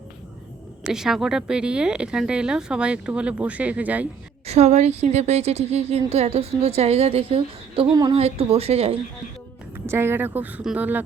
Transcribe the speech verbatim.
এই সাঁকোটা পেরিয়ে এখানটা এলাম, সবাই একটু বলে বসে রেখে যাই। সবারই খিদে পেয়েছে ঠিকই, কিন্তু এত সুন্দর জায়গা দেখেও তবু মনে হয় একটু বসে যাই। জায়গাটা খুব সুন্দর লাগ